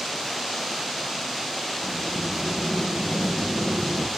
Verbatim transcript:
(no speech)